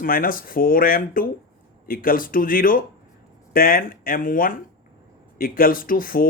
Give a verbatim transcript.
minus four m two equals to zero, tan m one equals to four